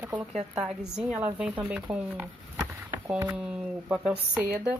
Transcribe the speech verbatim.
Já coloquei a tagzinha, ela vem também com, com papel seda.